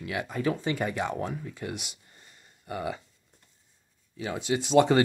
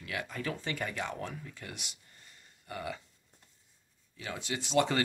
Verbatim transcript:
yet. I don't think I got one because, uh, you know, it's it's luck of the